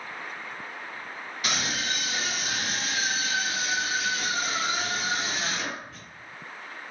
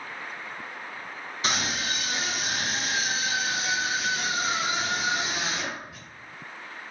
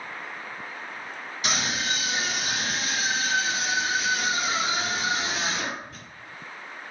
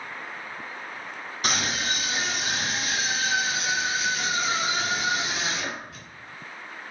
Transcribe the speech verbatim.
(no speech)